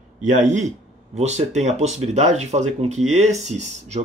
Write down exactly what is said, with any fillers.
E aí você tem a possibilidade de fazer com que esses jogadores